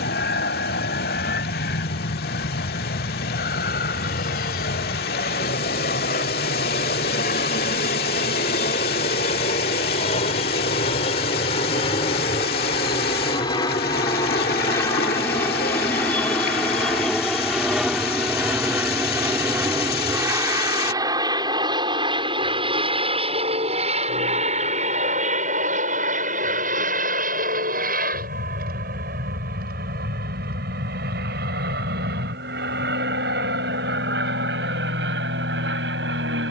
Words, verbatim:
(no speech)